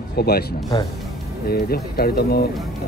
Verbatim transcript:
小林なんです、はい、えー、でふたりとも